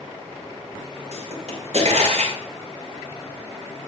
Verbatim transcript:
(no speech)